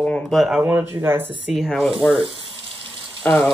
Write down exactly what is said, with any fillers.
Um, but I wanted you guys to see how it works. Um,